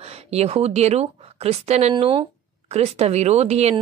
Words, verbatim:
ಯಹೂದ್ಯರು ಕ್ರಿಸ್ತನನ್ನೂ ಕ್ರಿಸ್ತ ವಿರೋಧಿಯನ್ನು